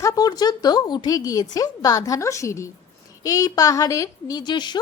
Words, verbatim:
মাথা পর্যন্ত উঠে গিয়েছে বাঁধানো সিঁড়ি। এই পাহাড়ের নিজস্ব